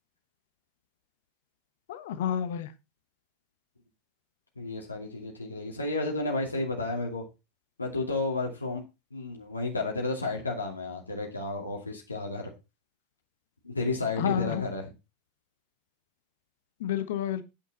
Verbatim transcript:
हाँ भाई। ये सारी चीज़ें ठीक रहेगी, सही है वैसे तूने भाई, सही बताया मेरे को। मैं तू तो वर्क फ्रॉम वही कर रहा है, तेरे तो साइड का काम है यहाँ, तेरा क्या ऑफिस क्या घर, तेरी साइड ही तेरा हाँ घर है। बिल्कुल भाई।